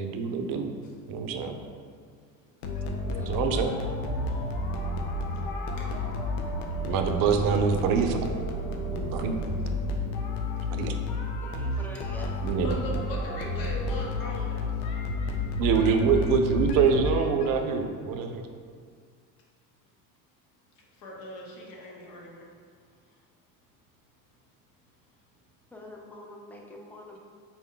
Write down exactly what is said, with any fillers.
Vamos lá. Vamos lá. Maar de bus naar de Maria van. Maria. Maria. Nee. Yeah, we just what what the replays is on. What I hear? What I hear? For uh, she and Amy arguing. Her mama making one of